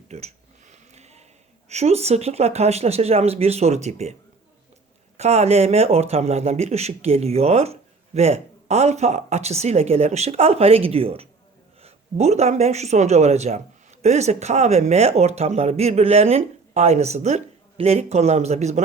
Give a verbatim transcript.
Şu sıklıkla karşılaşacağımız bir soru tipi. K L M ortamlardan bir ışık geliyor ve alfa açısıyla gelen ışık alfa ile gidiyor. Buradan ben şu sonuca varacağım. Öyleyse K ve M ortamları birbirlerinin aynısıdır. İleriki konularımızda biz buna